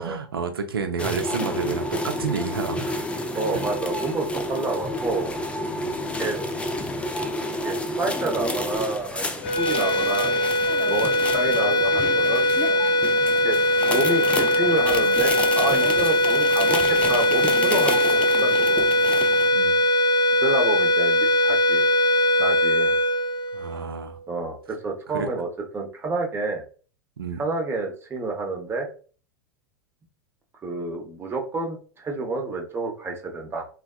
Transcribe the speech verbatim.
아, 어떻게 내가 레슨 받을 때랑 똑같은 얘기가 나오네. 어, 맞아. 운동 똑같나 같고, 이게, 이게 스파이크가 나거나, 훅이 나거나, 뭐가 적당히 나는 거 하는 거는, 이게 몸이 집중을 하는데, 아, 이거는 몸이 가볍겠다, 몸이 고정하는 거 순간적으로. 그러다 보면 이제 미스샷이 나지. 아, 어, 그래서 처음엔 그래. 어쨌든 편하게, 음, 편하게 스윙을 하는데, 그, 무조건 체중은 왼쪽으로 가 있어야 된다.